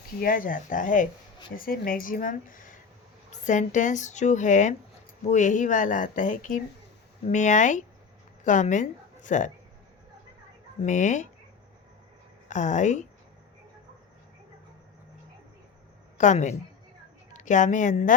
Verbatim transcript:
किया जाता है। जैसे मैक्सिमम सेंटेंस जो है वो यही वाला आता है कि मे आई कम इन सर, मे आई कम इन, क्या मैं अंदर